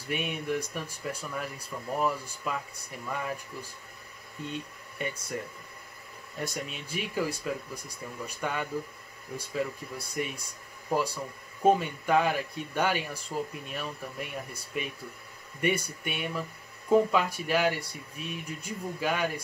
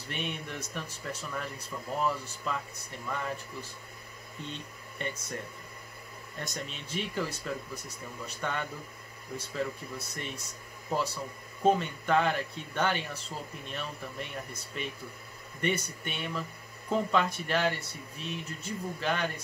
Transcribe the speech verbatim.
vendas, tantos personagens famosos, parques temáticos e etcétera. Essa é a minha dica, eu espero que vocês tenham gostado, eu espero que vocês possam comentar aqui, darem a sua opinião também a respeito desse tema, compartilhar esse vídeo, divulgar esse